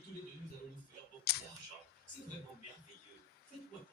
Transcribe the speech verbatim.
tous les deux, nous allons nous faire beaucoup d'argent. C'est vraiment merveilleux. Faites-moi